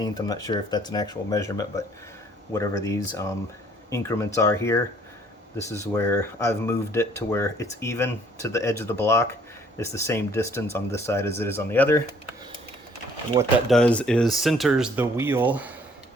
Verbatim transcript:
I'm not sure if that's an actual measurement, but whatever these um, increments are here, this is where I've moved it to where it's even to the edge of the block. It's the same distance on this side as it is on the other. And what that does is centers the wheel